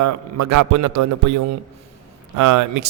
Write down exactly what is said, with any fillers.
maghapon na to, ano po yung uh, mix